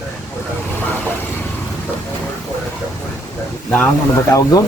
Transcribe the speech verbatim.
Naang, ano ba tawag doon?